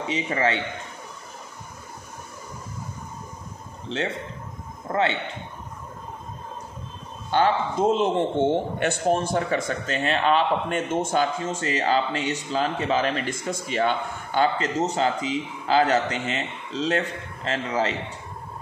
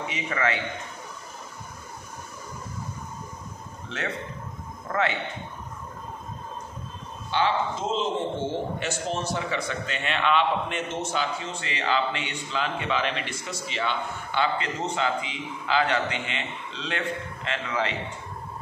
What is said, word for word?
एक right, left right. आप दो लोगों को स्पॉन्सर कर सकते हैं। आप अपने दो साथियों से आपने इस प्लान के बारे में डिस्कस किया, आपके दो साथी आ जाते हैं लेफ्ट एंड राइट।